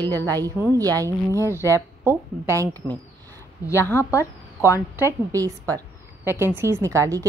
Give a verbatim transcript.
लाई हूँ ये आई हुई है रेपको बैंक में। यहाँ पर कॉन्ट्रैक्ट बेस पर वैकेंसीज़ निकाली गई।